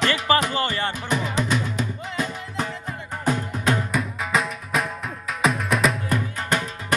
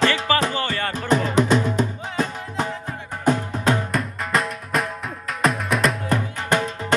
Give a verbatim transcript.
एक पास हुआ हो यार पर